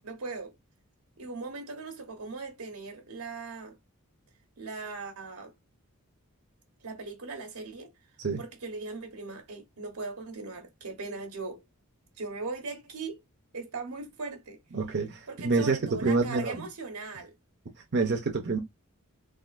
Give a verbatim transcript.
no puedo. Y hubo un momento que nos tocó como detener la, la, la película, la serie, Sí. porque yo le dije a mi prima, hey, no puedo continuar, qué pena, yo, yo me voy de aquí, está muy fuerte, Ok. porque Me decías sobre que tu todo una prima es carga menor. emocional. Me decías que tu prima